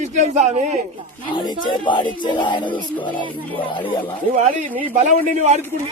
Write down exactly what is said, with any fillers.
ఇష్టం స్వామి పాడిచ్చే ఆయన చూసుకోవాలి నువ్వు వాడి నీ బలం ఉండి నువ్వు ఆడుచుకుంటే